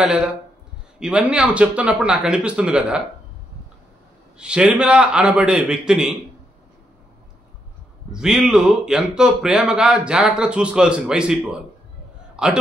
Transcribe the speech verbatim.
లేదా? ఇవన్నీ ఆమె చెప్తున్నప్పుడు నాకు అనిపిస్తుంది కదా, షర్మిల అనబడే వ్యక్తిని వీళ్ళు ఎంతో ప్రేమగా జాగ్రత్తగా చూసుకోవాల్సింది వైసీపీ వాళ్ళు.